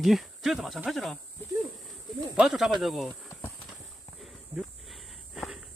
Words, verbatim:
이게? 저것도 마찬가지라. 바줄 잡아야 되고.